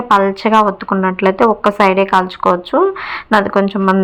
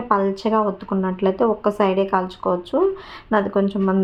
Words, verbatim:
పల్చగా ఒత్తుకున్నట్లయితే ఒక్క సైడే కాల్చుకోవచ్చు. నాది కొంచెం